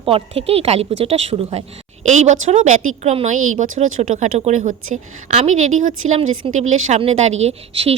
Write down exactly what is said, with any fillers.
পর থেকে এই কালী পুজোটা শুরু হয়। এই বছরও ব্যতিক্রম নয়, এই বছরও ছোটোখাটো করে হচ্ছে। আমি রেডি হচ্ছিলাম ড্রেসিং টেবিলের সামনে দাঁড়িয়ে, সেই